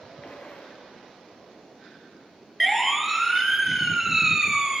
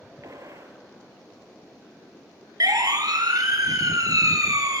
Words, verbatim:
(no speech)